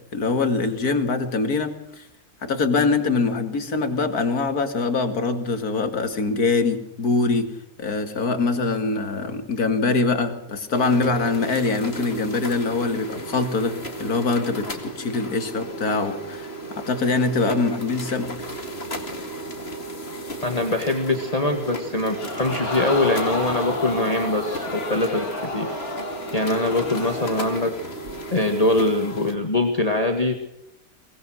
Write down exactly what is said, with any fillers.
اللي هو ال- الجيم بعد التمرينة. اعتقد بقى ان انت من محبي السمك بقى بانواعه بقى، سواء بقى برد، سواء بقى سنجاري، بوري، آه سواء مثلا آه، جمبري بقى. بس طبعا نبعد عن المقالي، يعني ممكن الجمبري ده اللي هو اللي بيبقى بخلطة ده، اللي هو بقى انت بت- بتشيل القشرة بتاعه. اعتقد يعني انت بقى من محبين السمك. انا بحب السمك بس ما بفهمش فيه قوي، لان هو انا باكل نوعين بس او ثلاثة بالكتير. يعني انا باكل مثلا عندك آه، اللي هو الب- البلطي العادي،